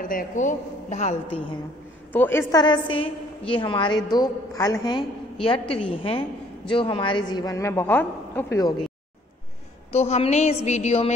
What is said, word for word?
हृदय को ढालती हैं। तो इस तरह से ये हमारे दो फल हैं या ट्री हैं जो हमारे जीवन में बहुत उपयोगी। तो हमने इस वीडियो में